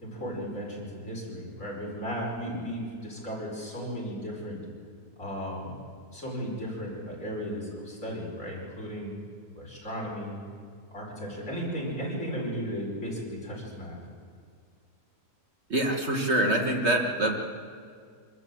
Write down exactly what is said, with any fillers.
important inventions in history, right? With math, we, we've discovered so many different, um, so many different areas of study, right? Including astronomy, architecture, anything, anything that we do today basically touches math. Yeah, for sure. And I think that that